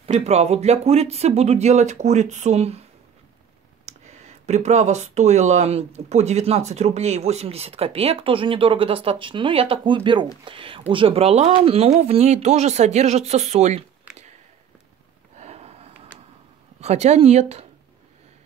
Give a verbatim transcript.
Приправу для курицы. Буду делать курицу. Приправа стоила по девятнадцать рублей восемьдесят копеек. Тоже недорого достаточно. Но я такую беру. Уже брала, но в ней тоже содержится соль. Хотя нет.